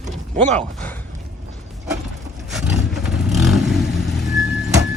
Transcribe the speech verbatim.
Погнали!